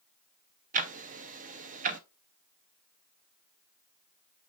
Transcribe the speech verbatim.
(no speech)